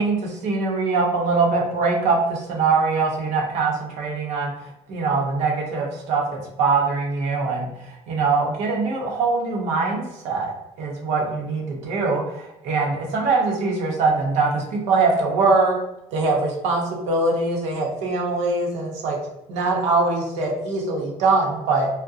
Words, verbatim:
change the scenery up a little bit, break up the scenario so you're not concentrating on, you know, the negative stuff that's bothering you, and, you know, get a new, whole new mindset is what you need to do. And sometimes it's easier said than done because people have to work, they have responsibilities, they have families, and it's like not always that easily done, but